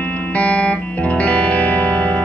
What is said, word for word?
(no speech)